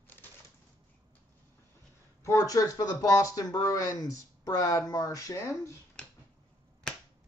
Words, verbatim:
Portraits for the Boston Bruins, Brad Marchand.